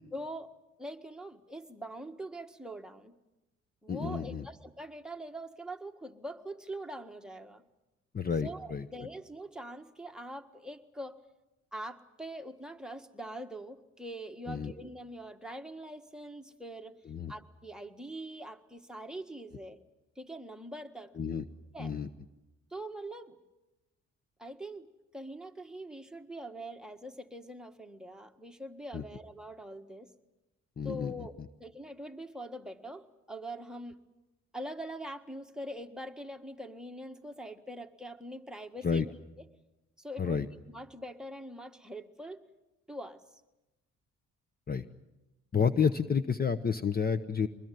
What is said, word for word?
तो like you know is bound to get slow down. हुँ, वो हुँ, एक हुँ। बार सबका डेटा लेगा, उसके बाद वो खुद ब खुद स्लो डाउन हो जाएगा। सो right, right, right. There is no chance कि आप एक ऐप पे उतना ट्रस्ट डाल दो कि you are hmm, giving them your driving licence, फिर हुँ, आपकी आईडी, आपकी सारी चीज़ें, ठीक है? नंबर तक, हुँ, ठीक है? हुँ, हुँ, तो मतलब आई थिंक कहीं न कहीं we should be aware as a citizen of India, we should be hmm, aware about all this. तो हुँ, हुँ, हुँ, हुँ। Like you know it would be for the better अगर हम अलग-अलग ऐप यूज़ करें, एक बार के लिए अपनी कन्वीनियंस को साइड पे रख के अपनी प्राइवेसी राइट, देंगे, so it would write, be much better and much helpful to us. Right. बहुत ही अच्छी तरीके से आपने समझाया कि जो